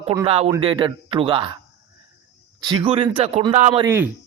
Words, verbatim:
కుండా ఉండేటట్లుగా చిగురించకుండా మరి